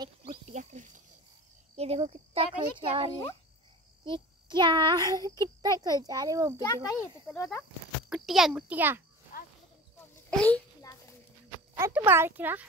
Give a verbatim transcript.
एक गुट्टिया ये देखो कितना खर्चा है, ये क्या कितना खर्चा है वो क्या कही तो चलो बता। गुट्टिया गुट्टिया तुम्हारे खिला